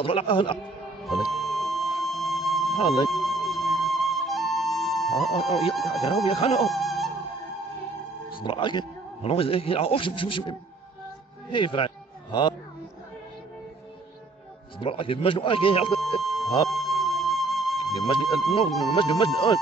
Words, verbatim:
Hadi. Hadi. يا رب يا خالق صدرك انا عاوز ايه اوف شوف شوف شوف ايه فرع ها صدرك مجنون ايه ها مجنون مجنون مجنون